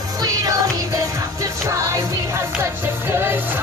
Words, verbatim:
We don't even have to try. We have such a good time.